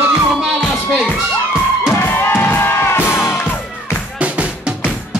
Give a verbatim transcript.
You on my last page.